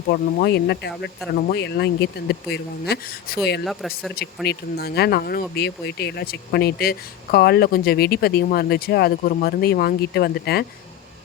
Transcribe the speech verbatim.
போடணுமோ என்ன டேப்லெட் தரணுமோ எல்லாம் இங்கே தந்துட்டு போயிடுவாங்க. ஸோ எல்லா ப்ரெஷர் செக் பண்ணிகிட்டு இருந்தாங்க. நானும் அப்படியே போயிட்டு எல்லாம் செக் பண்ணிவிட்டு காலில் கொஞ்சம் வெடிப்பு அதிகமாக இருந்துச்சு, அதுக்கு ஒரு மருந்தை வாங்கிட்டு வந்துட்டேன்.